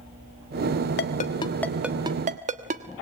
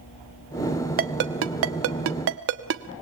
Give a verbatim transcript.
(no speech)